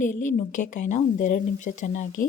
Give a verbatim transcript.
ಇಲ್ಲಿ ನುಗ್ಗೆಕಾಯಿನ ಒಂದೆರಡು ನಿಮಿಷ ಚೆನ್ನಾಗಿ